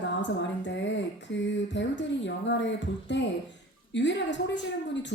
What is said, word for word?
나와서 말인데 그 배우들이 영화를 볼 때 유일하게 소리 지른 분이 두